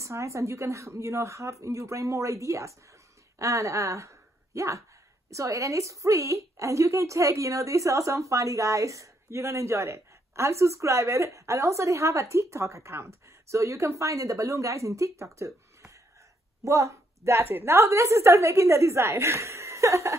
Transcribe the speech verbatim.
science, and you can, you know, have in your brain more ideas. And uh, yeah, so, and it's free, and you can check, you know, this awesome Funny Guys. You're gonna enjoy it. I'm subscribed, and also they have a TikTok account, so you can find the Balloon Guys in TikTok too. Well, that's it. Now let's start making the design.